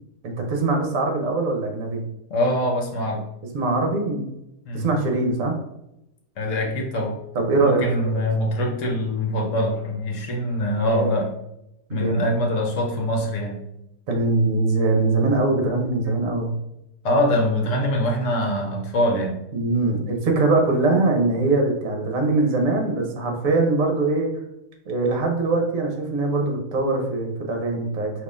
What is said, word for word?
انت بتسمع بس عربي الاول ولا اجنبي؟ اه بسمع عربي. تسمع عربي. تسمع مم. شيرين صح؟ يعني ده أكيد طبعا. طب ايه رايك في ممكن مطربتي المفضلة يعني عشرين، اه لا، من جامد. أجمد الأصوات في مصر يعني. ده من ز- من زمان قوي، بتغني من زمان قوي. اه ده بتغني من واحنا أطفال يعني. مم. الفكره بقى كلها ان هي بت- يعني بتغني من زمان، بس حرفيا برضو ايه، إيه، لحد دلوقتي انا شايف ان هي برضو بتطور في في الاغاني بتاعتها.